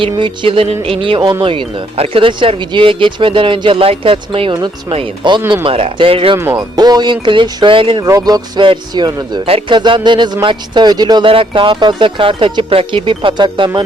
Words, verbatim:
yirmi üç yılının en iyi on oyunu. Arkadaşlar videoya geçmeden önce like atmayı unutmayın. on numara Terramon. Bu oyun Clash Royale'in Roblox versiyonudur. Her kazandığınız maçta ödül olarak daha fazla kart açıp rakibi pataklamanız